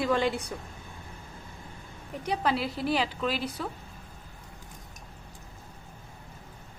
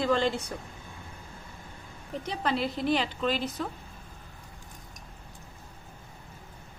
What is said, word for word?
দিবলৈ দিছো এতিয়া পনীৰখিনি এড কৰি দিছো